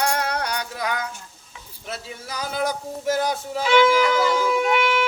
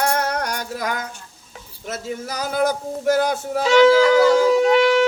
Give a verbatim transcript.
आग्रह प्रद्युम्ना नळकुबेरासुरा